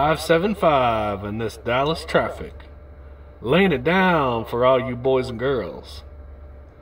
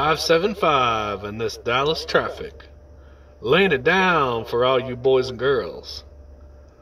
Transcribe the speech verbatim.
five seven five in this Dallas traffic. Laying it down for all you boys and girls.